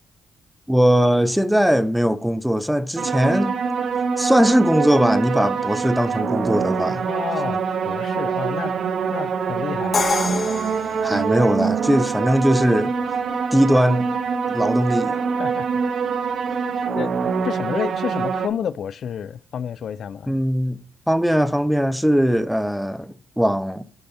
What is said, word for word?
我现在没有工作，算之前算是工作吧。你把博士当成工作的话，哦，博士哦，那那可厉害了。还没有啦，就反正就是低端劳动力。呃，是什么类是什么科目的博士？方便说一下吗？嗯，方便啊方便啊，是呃往